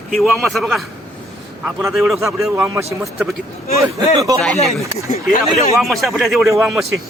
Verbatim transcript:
ही वाम मासा बघा, आपण आता एवढं आपल्या वाम मासे मस्त पैकी हे आपल्या वाम मासे आपल्या एवढे वाम मासे